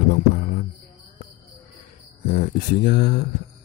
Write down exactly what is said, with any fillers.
Bang Pahlawan. Nah, isinya